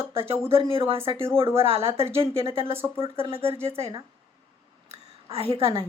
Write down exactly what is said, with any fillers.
स्वतःच्या उदरनिर्वाहासाठी रोडवर आला तर जनतेनं त्यांना सपोर्ट करणं गरजेचं आहे ना, आहे का नाही?